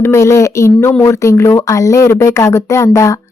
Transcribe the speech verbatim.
ಆದ್ಮೇಲೆ ಇನ್ನೂ ಮೂರ್ ತಿಂಗಳು ಅಲ್ಲೇ ಇರ್ಬೇಕಾಗುತ್ತೆ ಅಂದ.